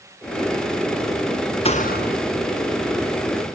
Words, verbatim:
(no speech)